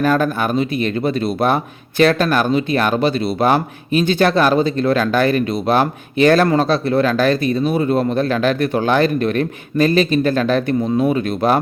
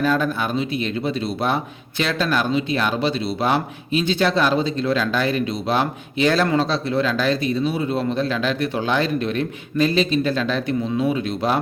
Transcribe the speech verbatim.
വയനാടൻ അറുന്നൂറ്റി എഴുപത് രൂപ, ചേട്ടൻ അറുന്നൂറ്റി അറുപത് രൂപ, ഇഞ്ചിച്ചാക്ക് അറുപത് കിലോ രണ്ടായിരം രൂപ, ഏലം ഉണക്ക കിലോ രണ്ടായിരത്തി ഇരുന്നൂറ് രൂപ മുതൽ രണ്ടായിരത്തി തൊള്ളായിരം രൂപ വരെയും, നെല്ല് കിൻഡൽ രണ്ടായിരത്തി മുന്നൂറ് രൂപ.